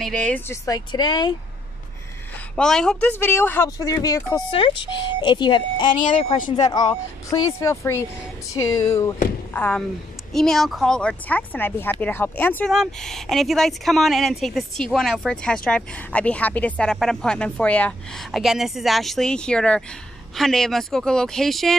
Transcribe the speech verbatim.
days just like today. Well, I hope this video helps with your vehicle search. If you have any other questions at all, please feel free to um, email, call, or text, and I'd be happy to help answer them. And if you'd like to come on in and take this Tiguan out for a test drive, I'd be happy to set up an appointment for you. Again, this is Ashley here at our Hyundai of Muskoka location.